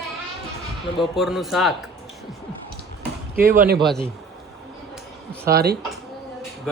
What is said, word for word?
બપોરનું શાક કેવી બની ભાજી? સારી.